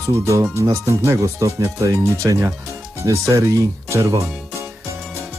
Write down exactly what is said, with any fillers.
do następnego stopnia wtajemniczenia serii Czerwoni.